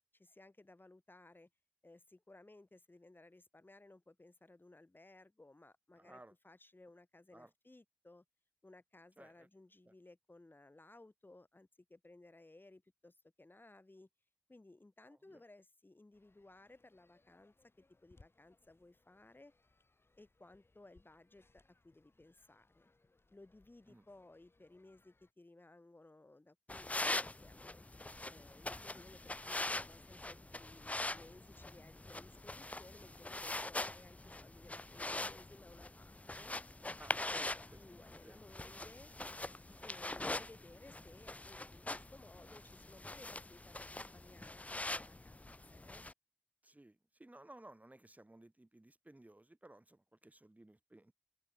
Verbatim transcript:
ci sia anche da valutare, ehm, sicuramente se devi andare a risparmiare non puoi pensare ad un albergo, ma magari è più Chiaro, facile una casa in chiaro. affitto, una casa Certo, cer raggiungibile con l'auto, anziché prendere aerei piuttosto che navi. Quindi intanto ovvio. dovresti individuare per la vacanza che tipo di vacanza vuoi fare e quanto è il budget a cui devi pensare. Lo dividi Mh. poi per i mesi che ti rimangono da qui siamo, ehm, in periodo per cui nel senso tutti i mesi ce li hai a tua disposizione, mentre invece magari anche i soldi della trentesima una parte, Ah, la certo, tua e della certo. moglie, e vedere se appunto in questo modo ci sono varie facilità per risparmiare anche per le vacanze, eh. Sì, sì, no, no, no, non è che siamo dei tipi dispendiosi, però insomma qualche soldino in spe